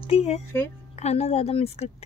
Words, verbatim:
है, फिर खाना ज़्यादा मिस करती